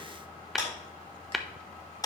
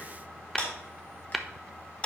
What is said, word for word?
(no speech)